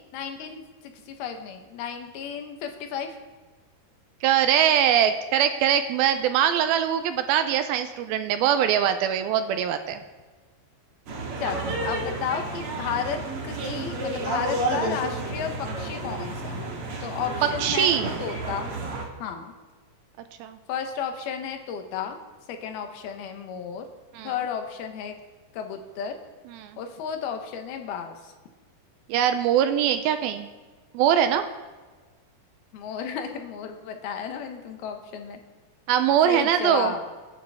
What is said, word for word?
nineteen sixty-five नहीं, nineteen fifty-five. Correct correct correct मैं दिमाग लगा लोगों के बता दिया साइंस स्टूडेंट ने. बहुत बढ़िया बात है भाई, बहुत बढ़िया बात है. चलो अब बताओ कि भारत की मतलब भारत का राष्ट्रीय पक्षी कौन सा? तो पक्षी तोता. हाँ अच्छा. फर्स्ट ऑप्शन है तोता, सेकंड ऑप्शन है मोर, थर्ड ऑप्शन है कबूतर और फोर्थ ऑप्शन है बाज. यार मोर नहीं है क्या कहीं? मोर है ना? मोर मोर बताया ना मैंने तुमको ऑप्शन में. हाँ मोर है ना. तो